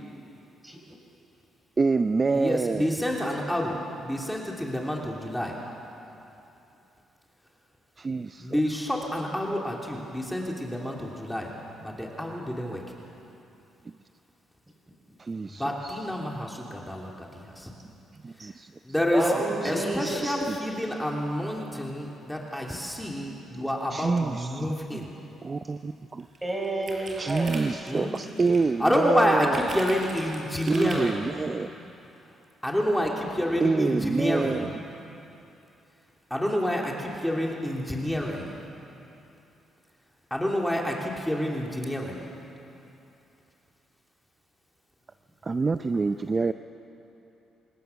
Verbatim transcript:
Amen. Yes, they sent an arrow. They sent it in the month of July. Jesus. They shot an arrow at you. They sent it in the month of July, but the arrow didn't work. Jesus. There is a special healing anointing that I see you are about to move in. Jesus. I don't know why I keep hearing engineering. I don't know why I keep hearing engineering. I don't know why I keep hearing engineering. I don't know why I keep hearing engineering. I'm not in engineering.